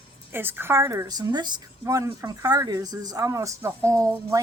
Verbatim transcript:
is Carter's, and this one from Carter's is almost the whole length.